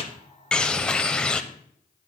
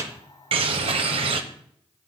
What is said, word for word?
(no speech)